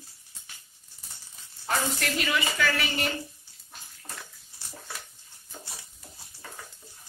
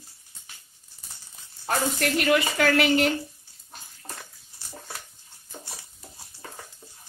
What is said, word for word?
और उसे भी रोस्ट कर लेंगे।